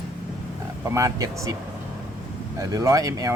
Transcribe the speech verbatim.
ประมาณเจ็ดสิบหรือหนึ่งร้อยมิลลิลิตร